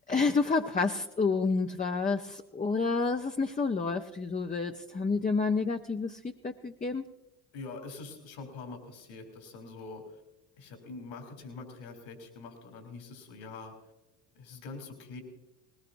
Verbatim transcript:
Äh, du verpasst irgendwas oder es ist nicht so läuft, wie du willst. Haben die dir mal negatives Feedback gegeben? Ja, es ist schon ein paar Mal passiert, dass dann so ich habe irgend Marketingmaterial fertig gemacht und dann hieß es so: „Ja, es ist ganz okay.“